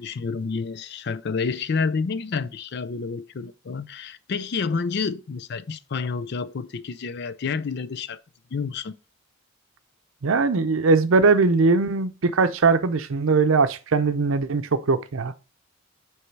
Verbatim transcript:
düşünüyorum yeni şarkıda. Eskilerde ne güzelmiş ya böyle bakıyorum falan. Peki yabancı mesela İspanyolca, Portekizce veya diğer dillerde şarkı dinliyor musun? Yani ezbere bildiğim birkaç şarkı dışında öyle açıp kendi dinlediğim çok yok ya.